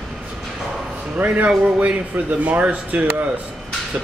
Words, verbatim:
So right now we're waiting for the Mars to uh,